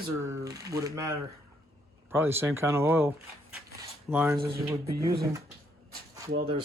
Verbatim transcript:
or would it matter? Probably the same kind of oil lines as you would be using. Well, there's